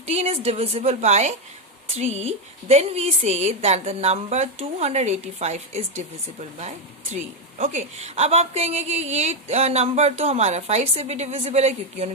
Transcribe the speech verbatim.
fifteen is divisible by three, then we say that the number two hundred eighty-five is divisible by three. Okay okay. अब आप कहेंगे कि ये number तो हमारा फाइव से भी डिविजिबल है क्योंकि